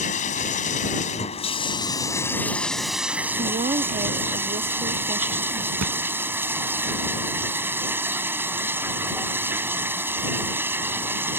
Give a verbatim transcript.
One area of useful questions.